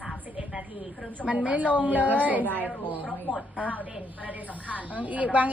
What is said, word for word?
สามสิบเอ็ดนาทีครึ่งชั่วโมงมันไม่ลงเลยครบหมดข่าวเด่นประเด็นสำคัญอีกบาง